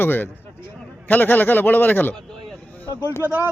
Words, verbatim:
হয়ে গেছে। খেলো খেলো খেলো বড় বড় খেলো।